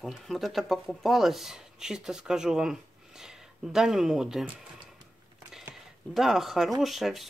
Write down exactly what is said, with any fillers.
Вот это покупалось, чисто скажу вам, дань моды. Да, хорошее все.